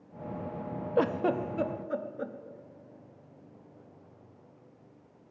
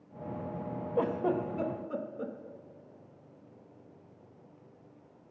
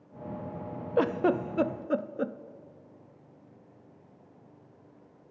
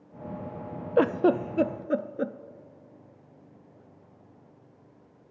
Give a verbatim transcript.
(no speech)